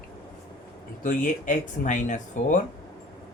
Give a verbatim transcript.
तो ये x minus four